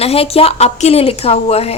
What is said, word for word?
है क्या आपके लिए लिखा हुआ है।